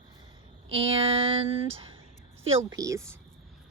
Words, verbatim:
and field peas.